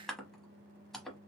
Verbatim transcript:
(no speech)